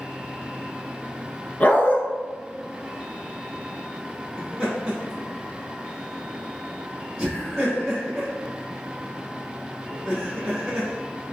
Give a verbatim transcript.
(no speech)